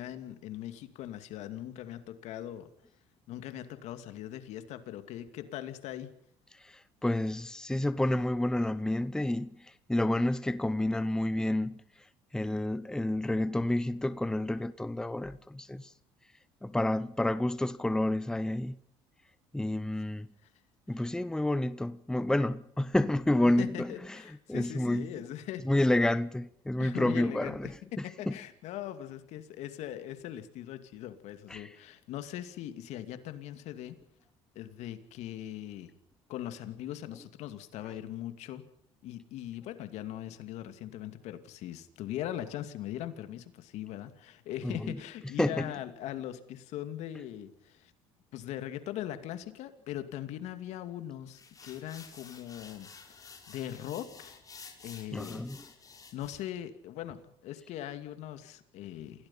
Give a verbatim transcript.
En, en México, en la ciudad, nunca me ha tocado, nunca me ha tocado salir de fiesta, pero ¿qué, qué tal está ahí? Pues sí se pone muy bueno el ambiente y, y lo bueno es que combinan muy bien el, el reggaetón viejito con el reggaetón de ahora, entonces para, para gustos colores hay ahí. Y, mm, y pues sí, muy bonito, muy bueno, muy bonito, Sí, es sí, muy, sí, es, es muy elegante, es muy muy propio para de- elegante. No, pues es que es, es, es el estilo chido, pues. O sea, no sé si, si allá también se dé de que con los amigos a nosotros nos gustaba ir mucho. Y, y bueno, ya no he salido recientemente, pero pues si tuviera la chance, si me dieran permiso, pues sí, ¿verdad? Ujú. Eh, ir a, a los que son de, pues de reggaetón de la clásica, pero también había unos que eran como de rock. Ajá. eh, no sé, bueno, es que hay unos, eh,